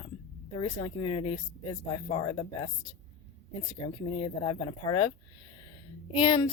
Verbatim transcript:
Um, the reselling community is by far the best Instagram community that I've been a part of. And